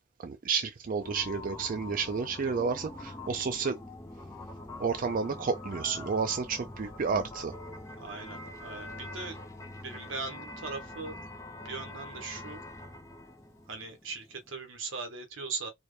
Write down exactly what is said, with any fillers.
hani şirketin olduğu şehirde yok, senin yaşadığın şehirde varsa o sosyal ortamdan da kopmuyorsun. O aslında çok büyük bir artı. Aynen, aynen. Bir de benim beğendiğim tarafı bir yönden de şu, hani şirket tabii müsaade ediyorsa